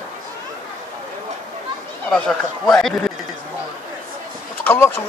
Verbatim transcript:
راه جاك واحد تقلقت